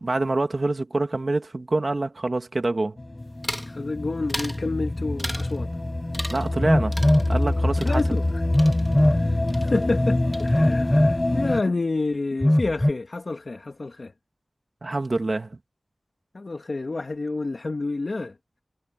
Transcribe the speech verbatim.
بعد ما الوقت خلص الكرة كملت في الجون، قال لك خلاص كده جون. خد الجون وكملتوا اشواط. لا طلعنا، قال لك خلاص اتحسب. يعني فيها خير، حصل خير حصل خير الحمد لله. حصل خير. الواحد يقول الحمد لله